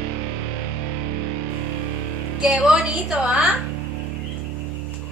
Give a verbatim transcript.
¡Qué bonito, ah! ¿eh?